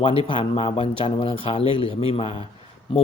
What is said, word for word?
วันที่ผ่านมาวันจันทร์วันอังคารเลขเหลือไม่มา